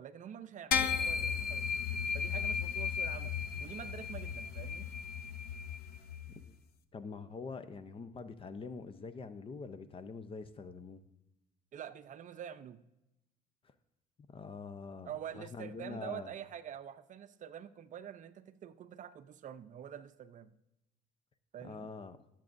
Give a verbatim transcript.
لكن هم مش هيعملوا فدي حاجه مش مطلوبه في سوق العمل، ودي ماده رخمه جدا، فاهمني؟ طب ما هو يعني هم بيتعلموا ازاي يعملوه ولا بيتعلموا ازاي يستخدموه؟ لا بيتعلموا ازاي يعملوه. اه هو اصل احنا الاستخدام دوت عندنا. اي حاجه، هو حرفيا استخدام الكومبايلر ان انت تكتب الكود بتاعك وتدوس رن، هو ده الاستخدام، فاهمني؟ اه